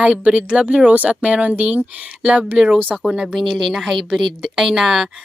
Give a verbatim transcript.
hybrid lovely rose at meron ding lovely rose ako na binili na hybrid ay na